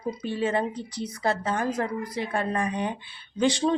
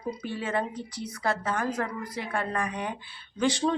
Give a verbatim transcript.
को पीले रंग की चीज़ का दान ज़रूर से करना है। विष्णु